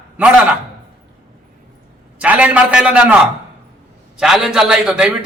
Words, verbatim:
ನೋಡೋಣ. ಚಾಲೆಂಜ್ ಮಾಡ್ತಾ ಇಲ್ಲ ನಾನು, ಚಾಲೆಂಜ್ ಅಲ್ಲ ಇದು, ದಯವಿಟ್ಟು